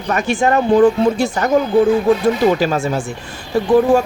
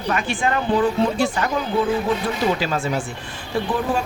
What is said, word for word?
পাখি ছাড়া মোরগ মুরগি ছাগল গরু পর্যন্ত ওঠে মাঝে মাঝে। তো গরু